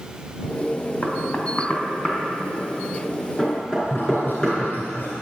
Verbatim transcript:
(no speech)